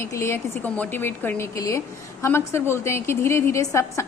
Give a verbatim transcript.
के लिए या किसी को मोटिवेट करने के लिए हम अक्सर बोलते हैं कि धीरे धीरे सब